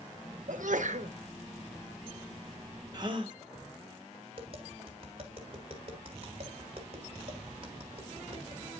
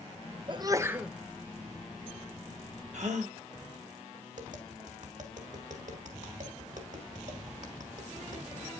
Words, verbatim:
(no speech)